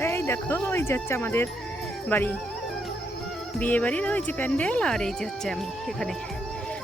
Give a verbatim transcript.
এই দেখো ওই যাচ্ছে আমাদের বাড়ি, বিয়ে বাড়ির ওই যে প্যান্ডেল, আর এই যে হচ্ছে আমি এখানে